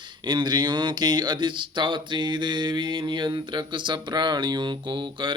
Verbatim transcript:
इंद्रियों की अधिष्ठात्री देवी, नियंत्रक सब प्राणियों को करे।